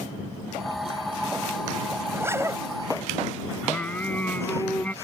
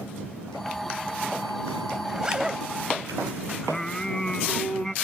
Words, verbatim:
(no speech)